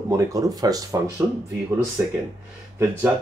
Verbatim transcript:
মনে করো first function, V হলো সেকেন্ড, তাহলে যা